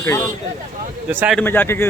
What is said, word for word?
जो साइड में जाके